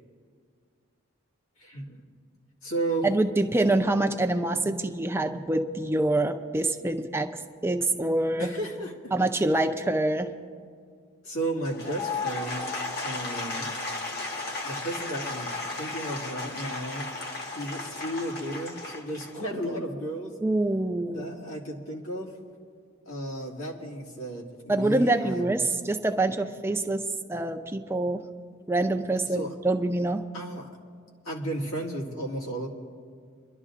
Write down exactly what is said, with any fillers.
So it would depend on how much animosity you had with your best friend's ex, ex or how much you liked her. So my best friend, um, the person that I'm thinking of right now, is a serial dater. So there's quite a lot of girls Ooh. that I could think of. Uh, that being said, but wouldn't that be worse? Just a bunch of faceless uh, people, random person, so, don't really know. Uh, I've been friends with almost all of